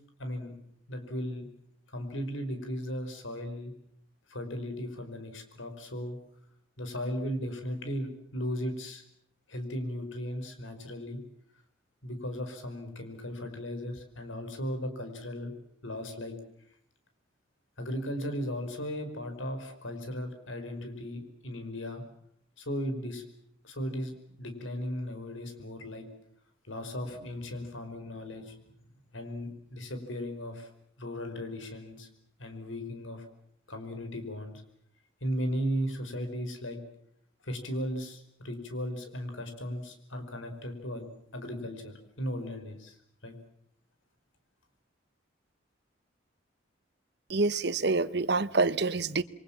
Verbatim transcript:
I mean, that will completely decrease the soil fertility for the next crop. So the soil will definitely lose its healthy nutrients naturally because of some chemical fertilizers, and also the cultural loss. Like agriculture is also a part of cultural identity in India. So it is so it is declining nowadays more, like loss of ancient farming knowledge and disappearing of rural traditions and weakening of community bonds. In many societies, like festivals, rituals, and customs are connected to ag- agriculture in olden days, right? Yes, yes, I agree. Our culture is declining.